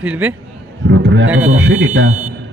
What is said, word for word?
ফিরবে দেখা যাবে।